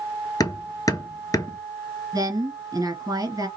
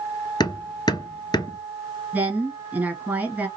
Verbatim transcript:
Then, in our quiet back